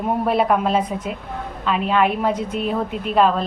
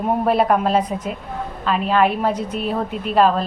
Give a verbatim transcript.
मुंबईला कामाला असायचे आणि आई माझी जी होती ती गावाला